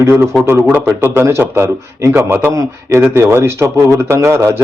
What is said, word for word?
వీడియోలు ఫోటోలు కూడా పెట్టొద్దనే చెప్తారు. ఇంకా మతం ఏదైతే ఎవరి ఇష్టపూరితంగా రాజ్య